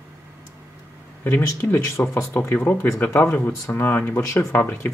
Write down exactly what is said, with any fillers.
Ремешки для часов Восток Европы изготавливаются на небольшой фабрике